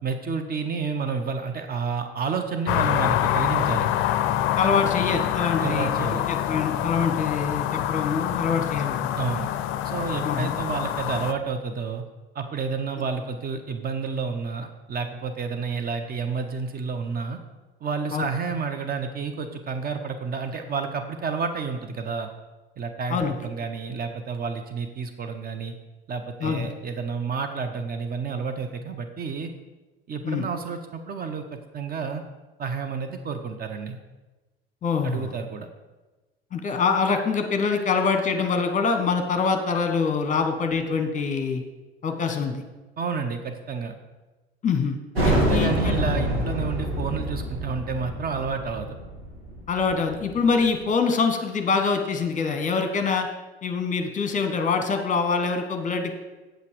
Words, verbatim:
మెచ్యూరిటీని మనం ఇవ్వాలి. అంటే ఆ ఆలోచనని మనం వాళ్ళకి కలిగించాలి. అలవాటు చేయాలి. అలాంటి అలవాటు చేయాలి. చెప్పడం, అలాంటి చెప్పడం అలవాటు చేయాలండి. అవును. సో, హుహు. ఎప్పుడైతే వాళ్ళకది అలవాటవుతదో, అప్పుడేదన్నా వాళ్ళు కొద్దిగా ఇబ్బందుల్లో ఉన్నా, లేకపోతే ఏదన్నా ఇలాంటి ఎమర్జెన్సీల్లో ఉన్నా, వాళ్ళు అవును. సహాయం అడగడానికి కొంచెం కంగారు పడకుండా అంటే వాళ్ళకప్పటికే అలవాటయ్యి ఉంటది కదా! ఇలా థాంక్స్ అవునండి. చెప్పడం గానీ, లేపోతే వాళ్ళిచ్చినియి తీసుకోవడం గానీ, లేపోతే అవును. ఏదన్నా మాట్లాడడం గానీ, ఇవన్నీ అలవాటవుతాయి కాబట్టి, హ్మ్. ఎప్పుడన్నా అవసరం వచ్చినప్పుడు వాళ్ళు ఖచ్చితంగా సహాయం అనేది కోరుకుంటారండి. ఓహో! అడుగుతారు కూడా. అంటే ఆ ఆ రకంగా పిల్లలకి అలవాటు చేయడం వల్ల కూడా మన తర్వాత తరాలు లాభపడేటువంటి అవకాశం ఉంది. అవునండి. ఖచ్చితంగా. హుహు. ఈ అంతేగాని ఇలా ఇంట్లోనే ఉండి ఫోన్‌లు చూసుకుంటా ఉంటే మాత్రం అలవాటవ్వదు. అలవాటవుతుంది. ఇప్పుడు మరి ఈ ఫోను సంస్కృతి బాగా వచ్చేసింది కదా! ఎవరికైనా ఇప్పుడు మీరు చూసే ఉంటారు వాట్సాప్‌లో వాళ్ళెవరికో బ్లడ్